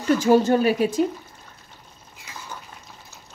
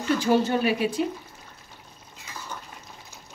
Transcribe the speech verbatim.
একটু ঝোল ঝোল রেখেছি।